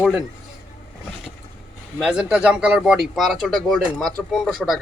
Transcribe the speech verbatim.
Golden magenta জাম colour body, পার আঁচলটা golden, মাত্র পনেরোশো টাকা।